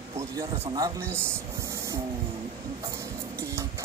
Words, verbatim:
podría resonarles. Um, y